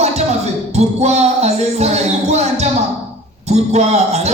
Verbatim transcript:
Pourquoi aller loin? Pourquoi aller